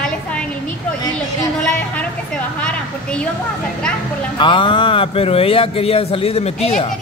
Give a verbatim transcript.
Ale estaba en el micro y, y no la dejaron que se bajaran porque íbamos hacia atrás por la mañana. Ah, pero ella quería salir de metida.